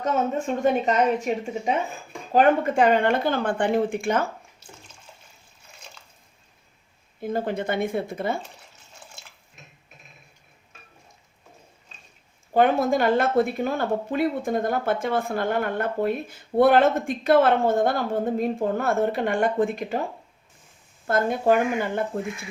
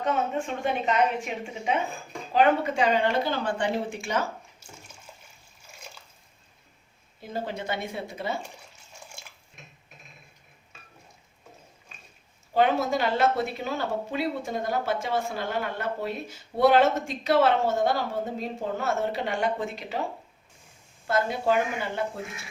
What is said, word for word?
பக்கம் வந்து சுடு தண்ணி காய வச்சு எடுத்துக்கிட்டேன். குழம்புக்கு தேவையான அளவுக்கு நம்ம தண்ணி ஊற்றிக்கலாம். இன்னும் கொஞ்சம் தண்ணி சேர்த்துக்கிறேன். குழம்பு வந்து நல்லா கொதிக்கணும். நம்ம புளி ஊற்றுனதெல்லாம் பச்சை வாசனைலாம் நல்லா போய் ஓரளவுக்கு திக்காக வரும்போது தான் நம்ம வந்து மீன் போடணும். அது வரைக்கும் நல்லா கொதிக்கட்டும். பாருங்கள், குழம்பு நல்லா கொதிச்சு